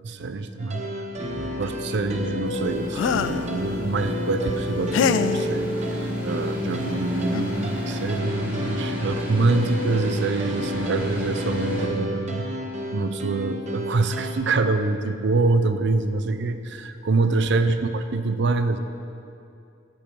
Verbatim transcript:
Séries também. Gosto de séries, não sei, assim, mais eclético possível. Gosto de séries românticas e séries assim, às vezes é só uma pessoa quase que ficar ali, tipo, oh, tão crise, não sei o quê, como outras séries como os Peaky Blinders.